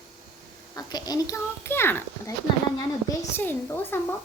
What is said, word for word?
Okay, എനിക്ക് ഓക്കെയാണ്. അതായത് നല്ല ഞാൻ ഉദ്ദേശിച്ച എന്തോ സംഭവം